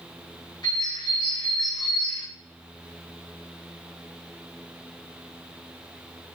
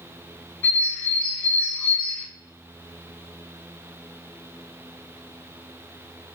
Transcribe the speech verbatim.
(no speech)